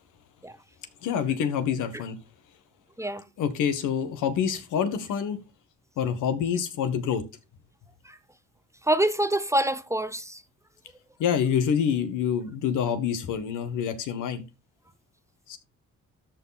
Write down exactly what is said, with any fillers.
Yeah. Yeah, weekend hobbies are fun. Yeah. Okay, so hobbies for the fun or hobbies for the growth? Hobbies for the fun, of course. Yeah, usually you do the hobbies for, you know, relax your mind.